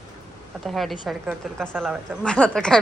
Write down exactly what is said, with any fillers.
आता ह्या डिसाईड करतील कसा लावायचा. मला तर काय